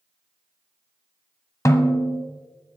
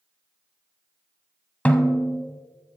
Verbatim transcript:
(no speech)